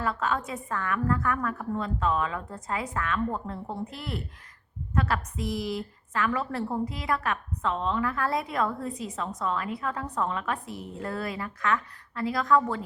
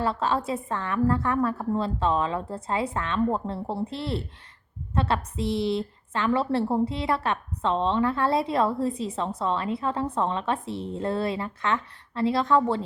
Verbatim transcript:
เราก็เอาเจ็ดสิบสามนะคะมาคำนวณต่อเราจะใช้สามบวกหนึ่งคงที่เท่ากับสี่ สามลบหนึ่งคงที่เท่ากับสองนะคะเลขที่ออกก็คือสี่ สอง สองอันนี้เข้าทั้งสองแล้วก็สี่เลยนะคะอันนี้ก็เข้าบน